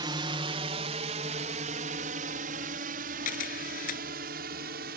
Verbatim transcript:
(no speech)